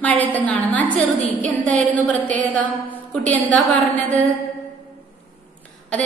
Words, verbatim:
മഴയത്തും കാണുന്ന ആ ചെറുതിക്ക് എന്തായിരുന്നു പ്രത്യേകത? കുട്ടി എന്താ പറഞ്ഞത്?